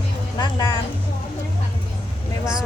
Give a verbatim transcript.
นั่งนานไม่ว่า